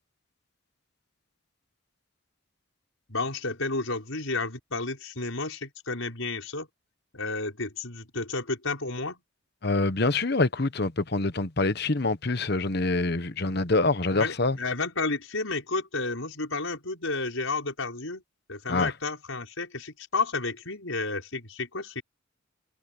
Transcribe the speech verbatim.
Bon, je t'appelle aujourd'hui, j'ai envie de parler de cinéma, je sais que tu connais bien ça. Euh, t'es-tu, t'as-tu un peu de temps pour moi? Euh, bien sûr, écoute, on peut prendre le temps de parler de films. En plus, euh, j'en ai vu, j'en adore, j'adore Ouais. ça. Mais avant de parler de film, écoute, euh, moi je veux parler un peu de Gérard Depardieu, le fameux Ah, acteur français. Qu'est-ce qui se passe avec lui? Euh, c'est, c'est quoi? C'est...